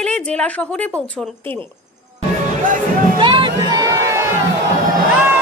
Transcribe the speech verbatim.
জেলা শহরে পৌঁছন তিনি।